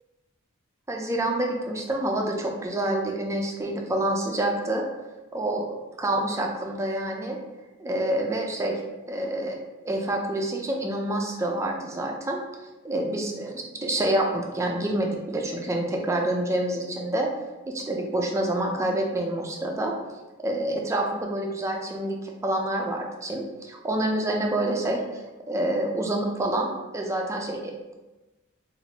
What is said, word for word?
Haziranda gitmiştim. Hava da çok güzeldi, güneşliydi falan, sıcaktı. O kalmış aklımda yani. Eee, ve şey, eee, Eyfel Kulesi için inanılmaz sıra vardı zaten. Eee, biz, eee, şey yapmadık, yani girmedik bile çünkü, hani, tekrar döneceğimiz için de hiç dedik boşuna zaman kaybetmeyelim o sırada. Eee, etrafında böyle güzel çimlik alanlar vardı, çim. Onların üzerine böyle şey, eee, uzanıp falan, eee, zaten şey